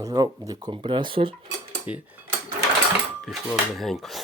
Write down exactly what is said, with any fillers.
Нажав декомпресор і пішло легенько.